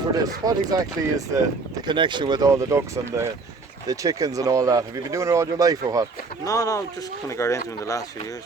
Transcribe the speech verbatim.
For this, what exactly is the, the connection with all the ducks and the, the chickens and all that? Have you been doing it all your life or what? No, no, just kind of got into it in the last few years.